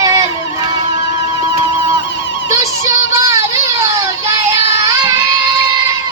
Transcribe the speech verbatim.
दुश्मन